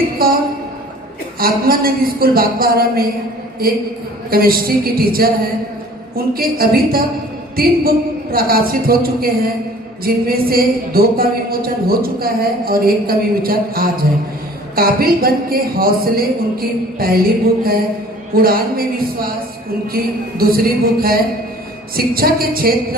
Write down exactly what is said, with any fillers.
आत्मा नदी स्कूल बागबारा में एक केमिस्ट्री की टीचर हैं। उनके अभी तक तीन बुक प्रकाशित हो चुके हैं, जिनमें से दो का विमोचन हो चुका है और एक का विमोचन आज है। काबिल बन के हौसले उनकी पहली बुक है। उड़ान में विश्वास उनकी दूसरी बुक है। शिक्षा के क्षेत्र